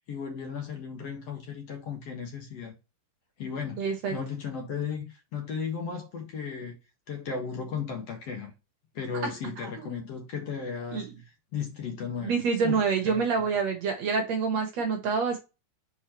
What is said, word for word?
y volvieron a hacerle un reencauche ahorita con qué necesidad. Y bueno, mejor Exacto. dicho, no te, di- no te digo más porque te, te aburro con tanta queja, pero sí, te recomiendo que te veas L- Distrito nueve. Distrito Uf, nueve, yo me la voy a tremenda. ver, ya, ya la tengo más que anotado,